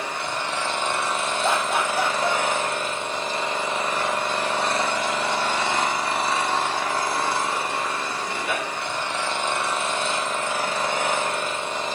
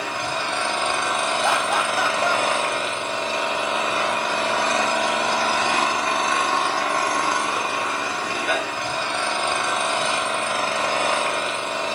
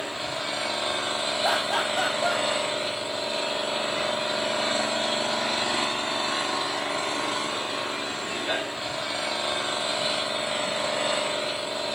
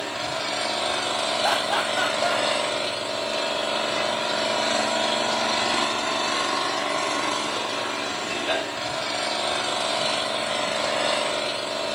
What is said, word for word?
(no speech)